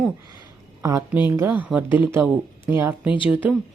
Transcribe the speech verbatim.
ఆత్మీయంగా వర్ధిల్లుతావు. నీ ఆత్మీయ జీవితం